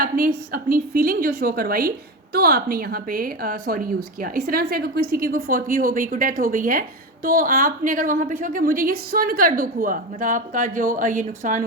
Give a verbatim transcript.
आपने अपनी फीलिंग जो शो करवाई तो आपने यहाँ पे सॉरी यूज़ किया। इस तरह से अगर किसी की कोई फौतगी हो गई, कोई डेथ हो गई है, तो आपने अगर वहाँ पे शो किया मुझे ये सुनकर दुख हुआ, मतलब आपका जो ये नुकसान